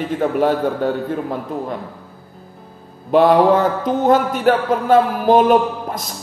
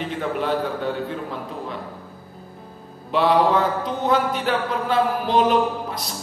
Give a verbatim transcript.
Kita belajar dari firman Tuhan bahwa Tuhan tidak pernah melepaskan